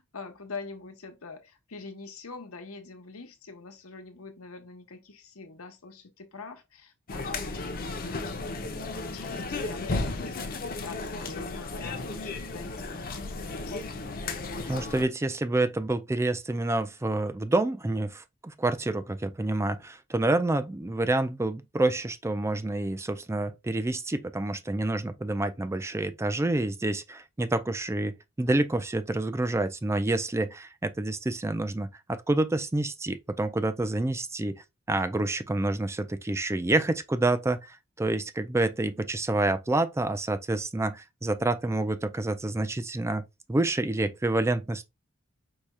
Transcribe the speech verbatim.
а, куда-нибудь это перенесем, доедем в лифте, у нас уже не будет, наверное, никаких сил. Да, слушай, ты прав. Так что Потому что ведь если бы это был переезд именно в, э, в дом, а не в, в квартиру, как я понимаю, то, наверное, вариант был бы проще, что можно и, собственно, перевести, потому что не нужно поднимать на большие этажи, и здесь не так уж и далеко все это разгружать. Но если это действительно нужно откуда-то снести, потом куда-то занести, а грузчикам нужно все-таки еще ехать куда-то, то есть как бы это и почасовая оплата, а соответственно затраты могут оказаться значительно выше или эквивалентны